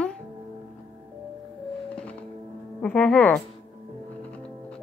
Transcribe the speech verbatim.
What's my hair?